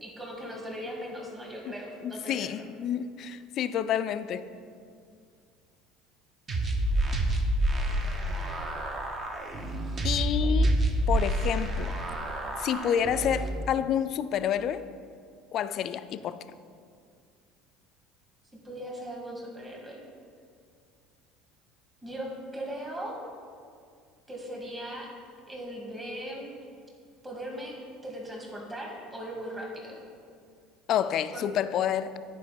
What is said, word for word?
Y como que nos dolería menos, ¿no? Yo creo, no tenerlo. Sí, sí, totalmente. Y, por ejemplo, si pudiera ser algún superhéroe, ¿cuál sería y por qué? Si pudiera ser algún superhéroe. Yo creo que sería el de poderme teletransportar o ir muy rápido. Ok, Por- superpoder